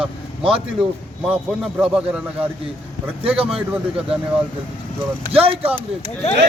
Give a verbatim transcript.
మాతిలు మా పొన్నం ప్రభాకర్ అన్న గారికి ప్రత్యేకమైనటువంటి ధన్యవాదాలు తెలుపుకుంటున్నాం. జై కాంగ్రెస్.